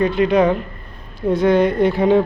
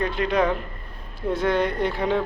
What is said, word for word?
litre এই যে এখানে